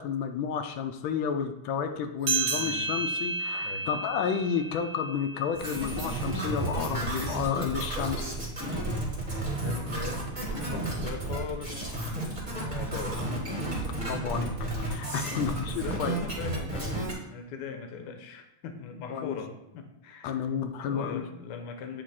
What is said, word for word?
المجموعة الشمسية والكواكب والنظام الشمسي. طب أي كوكب من الكواكب المجموعة الشمسية الأقرب للأ- للشمس؟ برافو عليك. ماشي كويس. ابتدائي ما تقلقش محفورة. تمام، حلو أوي. لما كان